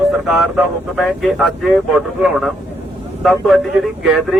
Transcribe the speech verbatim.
ਸਰਕਾਰ ਦਾ ਹੁਕਮ ਹੈ ਕਿ ਅੱਜ ਇਹ ਬਾਰਡਰ ਖੁਲਾਉਣਾ ਤਾਂ ਤੁਹਾਡੀ ਜਿਹੜੀ ਗੈਦਰਿੰਗ